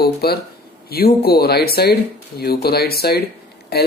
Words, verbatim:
ऊपर, U को right side, U को राइट साइड, L